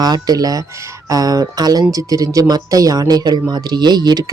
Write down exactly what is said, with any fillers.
காட்டில் அலைஞ்சு திரிஞ்சு மற்ற யானைகள் மாதிரியே இருக்குது.